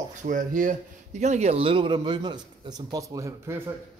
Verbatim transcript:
box we're at here. You're going to get a little bit of movement. It's, it's impossible to have it perfect.